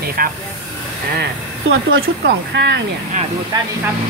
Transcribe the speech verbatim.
นี่ครับอ่าส่วนตัวชุดกล่องข้างเนี่ยอ่าดูด้านนี้ครับ